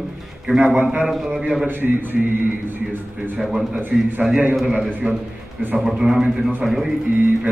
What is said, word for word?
que me aguantara todavía a ver si, si, si, este, si, aguanta, si salía yo de la lesión. Desafortunadamente no salió y, y